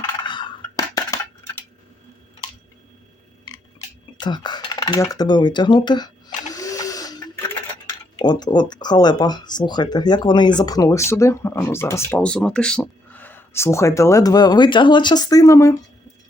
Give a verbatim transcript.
Так, як тебе витягнути? От, от халепа, слухайте, як вони її запхнули сюди. А ну, зараз паузу натисну. Слухайте, ледве витягла частинами.